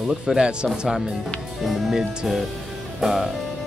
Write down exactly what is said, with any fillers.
Look for that sometime in, in the mid to uh,